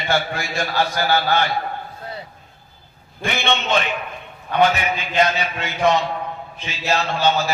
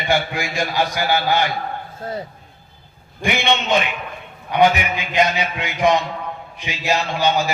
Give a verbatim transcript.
এটার প্রয়োজন আছে না নাই? দুই নম্বরে আমাদের যে জ্ঞানের প্রয়োজন, সেই জ্ঞান হলো আমাদের